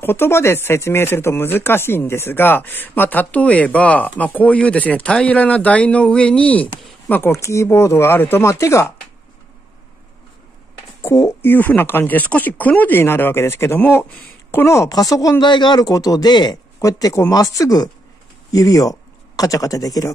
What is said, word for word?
言葉で説明すると難しいんですが、まあ、例えば、まあ、こういうですね、平らな台の上に、まあ、こう、キーボードがあると、まあ、手が、こういう風な感じで少しくの字になるわけですけども、このパソコン台があることで、こうやってこう、まっすぐ指をカチャカチャできるわ